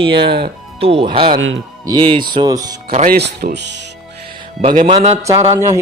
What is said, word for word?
Tuhan Yesus Kristus. Bagaimana caranya